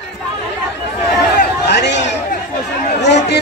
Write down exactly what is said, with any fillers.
आणि